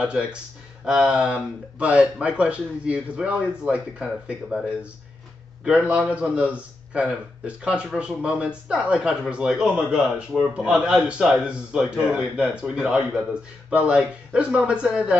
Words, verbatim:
projects. Um, but my question to you, because we always like to kind of think about it, is Gurren Lagann's one of those kind of, there's controversial moments, not like controversial, like, oh my gosh, we're yeah. on either side, this is like totally yeah. intense, we need to argue about this. But like, there's moments in it that